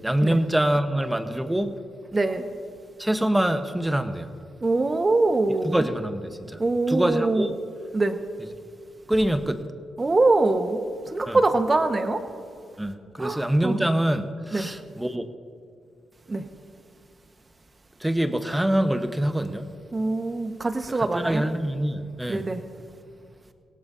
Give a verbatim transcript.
양념장을 만들고 네. 채소만 손질하면 돼요. 오. 두 가지만 하면 돼 진짜. 오. 두 가지 하고 네. 이제 끓이면 끝. 오. 생각보다 응. 간단하네요. 응. 그래서 양념장은 네. 뭐 네. 되게 뭐 다양한 걸 넣긴 하거든요. 오. 가짓수가 많아요. 하려면은 네. 네네.